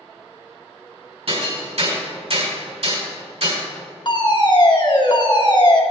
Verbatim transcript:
(no speech)